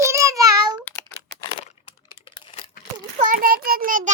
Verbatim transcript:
ফিরে যাও।